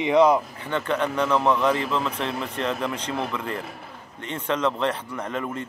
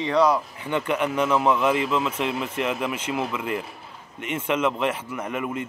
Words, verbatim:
فيها حنا كاننا مغاربه مثلا هذا ماشي مبرر. الانسان لا بغى يحضن على الوليد